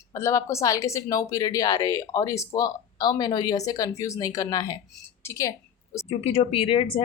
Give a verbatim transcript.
मतलब आपको साल के सिर्फ नौ पीरियड ही आ रहे हैं और इसको अमेनोरिया से कंफ्यूज नहीं करना है, ठीक है। क्योंकि जो पीरियड्स है